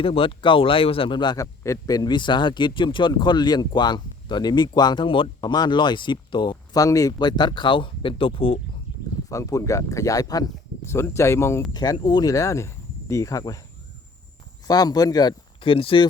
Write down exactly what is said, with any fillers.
ทั้งหมดเก้าไร่ว่าสันเพิ่นว่าครับเฮ็ดเป็นวิสาหกิจชุมชนคนเลี้ยงกวางตอนนี้มีกวางทั้งหมดประมาณหนึ่งร้อยสิบตัวฝั่งนี้ไว้ตัดเขาเป็นตัวผู้ฝั่งพุ่นก็ขยายพันธุ์สนใจมองแขนอูนี่แล้วนี่ดีคักเว้ยฟาร์มเพิ่นก็ขึ้นชื่อ